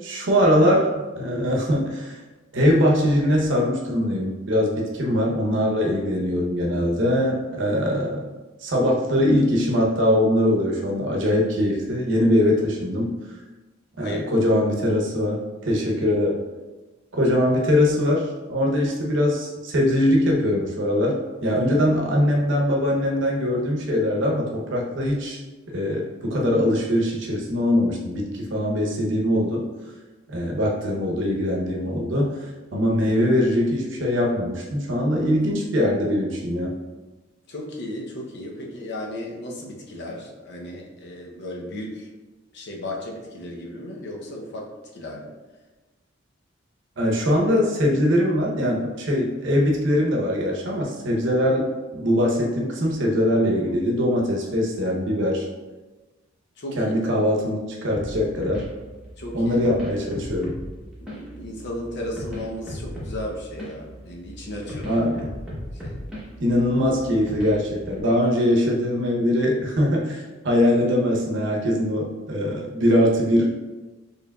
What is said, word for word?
Şu aralar e, ev bahçeciliğine sarmış durumdayım. Biraz bitkim var, onlarla ilgileniyorum genelde. E, sabahları ilk işim hatta onlar oluyor şu anda. Acayip keyifli. Yeni bir eve taşındım. E, kocaman bir terası var. Teşekkür ederim. Kocaman bir terası var. Orada işte biraz sebzecilik yapıyorum şu aralar. Ya önceden annemden, babaannemden gördüğüm şeylerdi ama toprakla hiç e, bu kadar alışveriş içerisinde olmamıştım. Bitki falan beslediğim oldu. E, baktığım oldu, ilgilendiğim oldu. Ama meyve verecek hiçbir şey yapmamıştım. Şu anda ilginç bir yerde benim için ya. Çok iyi, çok iyi. Peki yani nasıl bitkiler? Hani e, böyle büyük şey bahçe bitkileri gibi mi yoksa ufak bitkiler mi? Yani şu anda sebzelerim var. Yani şey ev bitkilerim de var gerçi ama sebzeler bu bahsettiğim kısım sebzelerle ilgiliydi. Domates, fesleğen, biber Çok kendi iyi, kahvaltımı çıkartacak kadar çok onları iyi. yapmaya çalışıyorum. İnsanın terasının olması çok güzel bir şey ya. Yani içini açıyor Ha, böyle. Şey. inanılmaz keyifli gerçekten. Daha önce yaşadığım evleri hayal edemezsin. Herkesin o e, bir artı bir